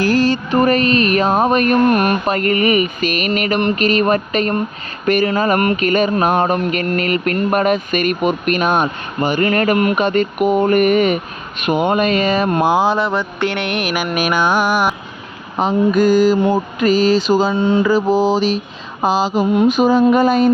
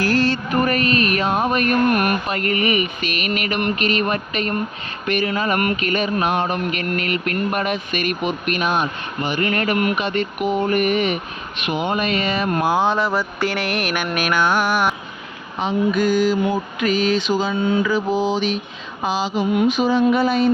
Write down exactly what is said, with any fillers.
ஈத்துறை யாவையும் பயில் சேனிடும் கிரிவட்டையும் பெருநலம் கிளர் நாடும் எண்ணில் பின்பட செறி பொற்பினால் வருநெடும் கதிர்கோளு சோலைய மாலவத்தினை நன்னினார் அங்கு முற்றி சுகன்று போதி ஆகும் சுரங்கள்